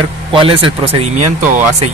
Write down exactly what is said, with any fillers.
¿Cuál es el procedimiento a seguir?